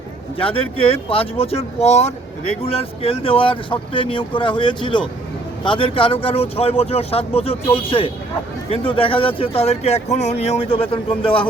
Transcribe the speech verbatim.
যাদেরকে পাঁচ বছর পর রেগুলার স্কেল দেওয়ার সত্ত্বে নিয়োগ করা হয়েছিল, তাদের কারো কারো ছয় বছর সাত বছর চলছে, কিন্তু দেখা যাচ্ছে তাদেরকে এখনও নিয়মিত বেতন কম দেওয়া